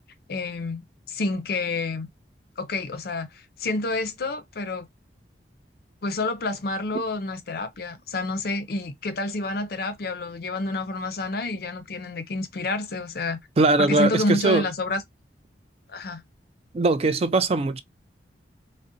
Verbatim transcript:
em, sin que, ok, o sea, siento esto, pero pues solo plasmarlo no es terapia, o sea, no sé, y qué tal si van a terapia o lo llevan de una forma sana y ya no tienen de qué inspirarse, o sea, Claro, porque claro, siento es que que mucho de eso, las obras, ajá, no, que eso pasa mucho.